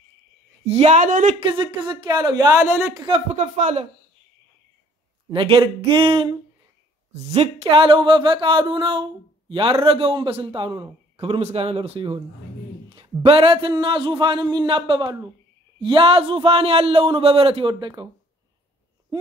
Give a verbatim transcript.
ያለ ልክ ዝቅ ዝቅ ያለው ያለ ልክ ከፍ ከፍ አለ ነገር ግን ዝቅ ያለው በፈቃዱ ነው ያረገውም በስልጣኑ ነው ክብር ምስጋና ለእርሱ ይሁን በረትና ዙፋንም ይናበባሉ ያ ዙፋን ያለው ነው በበረት ይወደቀው